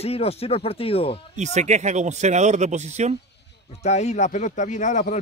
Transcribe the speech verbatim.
cero a cero el partido. ¿Y se queja como senador de oposición? Está ahí, la pelota viene ahora para el